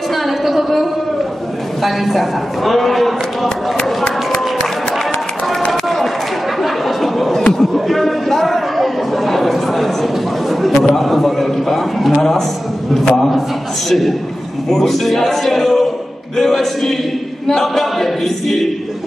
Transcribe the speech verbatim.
No ale kto to był? Pani Zacha. Dobra, uwaga ekipa. Na raz, dwa, trzy. Mój przyjacielu, byłeś mi naprawdę bliski.